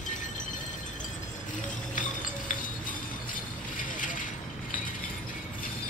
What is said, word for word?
(no speech)